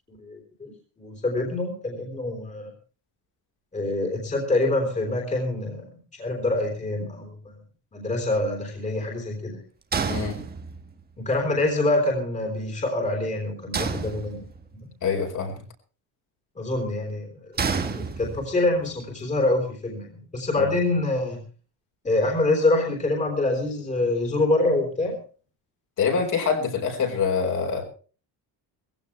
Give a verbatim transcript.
وسببنه كان ابنه آه، اتساب تقريبا في مكان، آه، مش عارف دار ايتام او مدرسه داخليه حاجه زي كده. مم. وكان احمد عز بقى كان بيشقر عليه يعني، وكان بياخد باله منه. ايوه فاهمك. اظن يعني كانت تفصيله يعني، بس ما كانتش ظاهره قوي في الفيلم يعني. بس اه. بعدين آه، آه، احمد عز راح لكريم عبد العزيز آه، يزوره بره وبتاع. تقريبا في حد في الاخر آه،